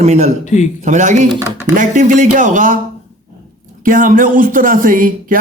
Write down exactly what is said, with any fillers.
Terminal, ठीक, समझ आ गई। नेगेटिव के लिए क्या होगा कि हमने उस तरह से ही क्या